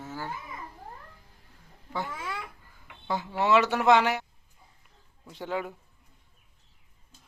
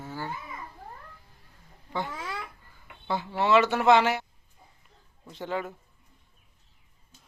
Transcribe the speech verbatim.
మొంగడుతున్న పానయ్య ముసలాడు